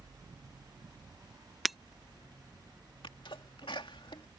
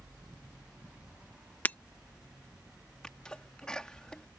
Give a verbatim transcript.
(no speech)